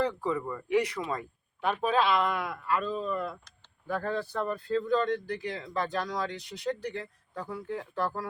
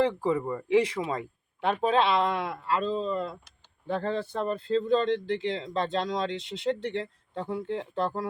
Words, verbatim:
করব এই সময়। তারপরে আরও দেখা যাচ্ছে আবার ফেব্রুয়ারির দিকে বা জানুয়ারির শেষের দিকে তখন তখন